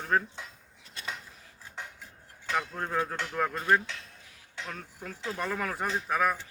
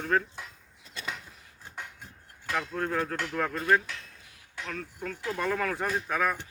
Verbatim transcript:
করবেন, তার পরিবারের জন্য দোয়া করবেন। অত্যন্ত ভালো মানুষ আছে, তারা